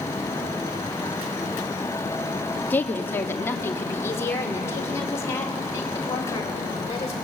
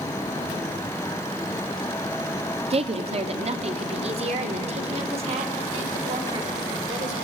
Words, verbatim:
David declared that nothing could be easier than taking off his hat and performing